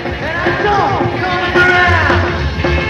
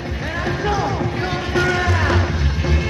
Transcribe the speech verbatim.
And I don't come around.